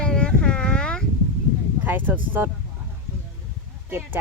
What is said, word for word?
นะคะไข่สดๆเก็บจาก